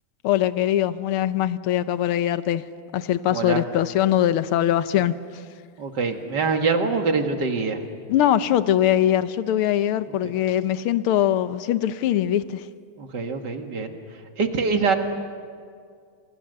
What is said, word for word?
Hola querido, una vez más estoy acá para guiarte hacia el paso de la Hola. explosión o de la salvación. Ok, ¿me vas a guiar vos o querés yo te guíe? No, yo te voy a guiar, yo te voy a guiar Ok, porque me siento, siento el feeling, ¿viste? ok, ok, bien. Este es la...